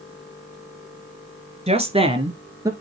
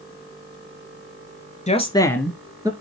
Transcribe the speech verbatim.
Just then the